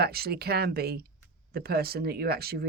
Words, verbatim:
actually can be the person that you actually